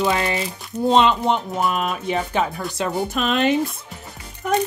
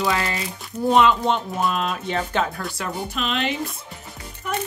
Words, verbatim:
Anyway, wah, wah, wah. Yeah, I've gotten her several times. I'm